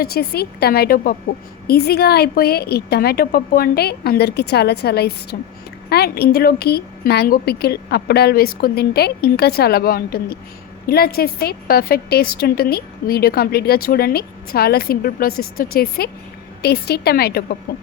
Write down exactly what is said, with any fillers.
వచ్చేసి టమాటో పప్పు. ఈజీగా అయిపోయే ఈ టమాటో పప్పు అంటే అందరికీ చాలా చాలా ఇష్టం. అండ్ ఇందులోకి మ్యాంగో పికిల్, అప్పడాలు వేసుకొని తింటే ఇంకా చాలా బాగుంటుంది. ఇలా చేస్తే పర్ఫెక్ట్ టేస్ట్ ఉంటుంది. వీడియో కంప్లీట్గా చూడండి. చాలా సింపుల్ ప్రాసెస్తో చేసే టేస్టీ టమాటో పప్పు.